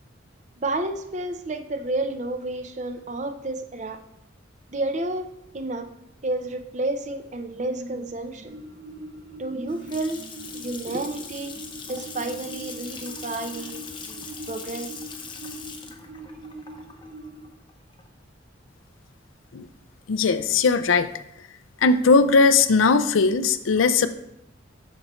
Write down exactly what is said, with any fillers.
Balance feels like the real innovation of this era. The idea of enough is replacing endless consumption. Do you feel humanity is finally redefining progress? Yes, you're right. And progress now feels less